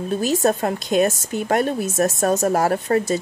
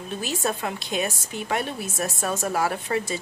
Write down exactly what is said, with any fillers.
Louisa from K S P by Louisa sells a lot of her digital